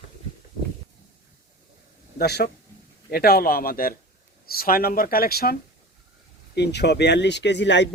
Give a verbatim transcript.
দর্শক, এটা হলো আমাদের ছয় নম্বর কালেকশন, তিনশো বিয়াল্লিশ কেজি লাইভ